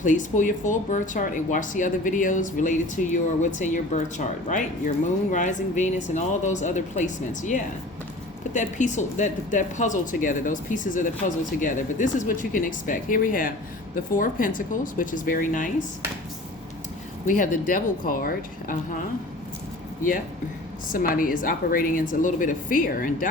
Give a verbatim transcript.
Please pull your full birth chart and watch the other videos related to your what's in your birth chart, right? Your moon, rising, Venus, and all those other placements. Yeah. Put that piece, that, that puzzle together, those pieces of the puzzle together. But this is what you can expect. Here we have the Four of Pentacles, which is very nice. We have the Devil card. Uh-huh. Yep. Somebody is operating in a little bit of fear and doubt.